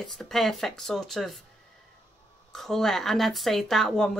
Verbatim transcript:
It's the perfect sort of colour, and I'd say that one